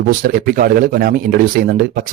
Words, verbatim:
Booster EPIC കാർഡുകൾ Konami introduce ചെയ്യുന്നുണ്ട്. പക്ഷേ